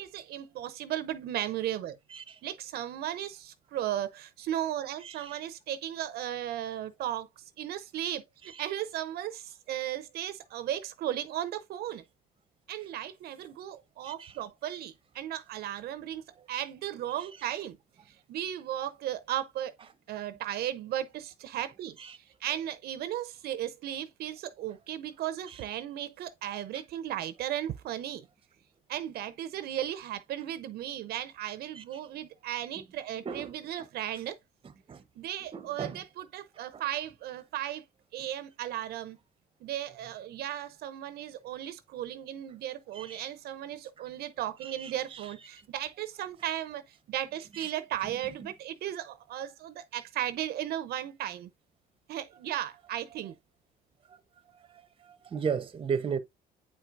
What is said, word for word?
is impossible but memorable. Like someone is scro- snore and someone is taking a uh, talks in a sleep, and someone uh, stays awake scrolling on the phone, and light never go off properly, and the alarm rings at the wrong time. We woke uh, up uh, uh, tired but st- happy, and even a s- sleep feels okay because a friend make uh, everything lighter and funny. And that is really happened with me when I will go with any tri- uh, trip with a friend. They uh, they put a, a five uh, five a m alarm. They uh, yeah, someone is only scrolling in their phone and someone is only talking in their phone. That is sometime, that is feel uh, tired, but it is also the excited in a one time. Yeah, I think. Yes, definitely.